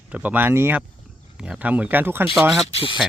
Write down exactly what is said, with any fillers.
แต่ประมาณนี้ครับเนี่ยทำเหมือนกันทุกขั้นตอนครับทุกแผ่น